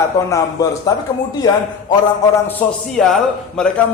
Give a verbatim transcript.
atau numbers. Tapi kemudian orang-orang sosial mereka